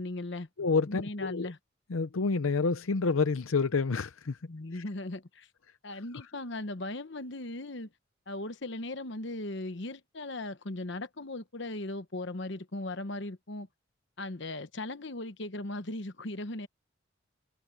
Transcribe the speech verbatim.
நீங்கல்ல. ஒரு டைம் மூணே நாள்ல. அ தூங்கிட்டேன். யாரோ சீன்ற மாரி இருந்துச்சு ஒரு டைம். கண்டிப்பாங்க. அந்த பயம் வந்து அ ஒரு சில நேரம் வந்து இருட்டால கொஞ்சம் நடக்கும்போது கூட ஏதோ போற மாரி இருக்கும், வர மாரி இருக்கும். அந்த சலங்கை ஒலி கேட்கிற மாதிரி இருக்கும் இரவு நேரம்.